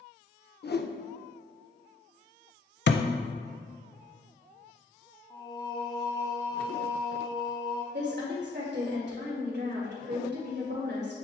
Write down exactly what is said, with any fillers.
This unexpected and timely draft proved to be a bonus